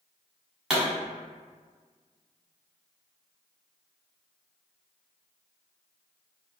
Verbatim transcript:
(no speech)